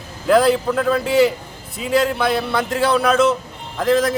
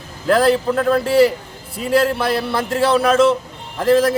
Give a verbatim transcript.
లేదా ఇప్పుడున్నటువంటి సీనియర్ మంత్రిగా ఉన్నాడు, అదేవిధంగా